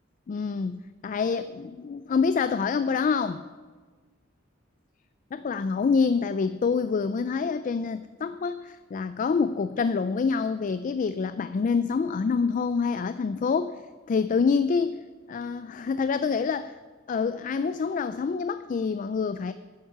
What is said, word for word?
Ừm, tại ông biết sao tôi hỏi ông cái đó không? Rất là ngẫu nhiên, tại vì tôi vừa mới thấy ở trên TikTok á, là có một cuộc tranh luận với nhau về cái việc là bạn nên sống ở nông thôn hay ở thành phố. Thì tự nhiên cái à, thật ra tôi nghĩ là ừ, ai muốn sống đâu sống chứ mắc gì mọi người phải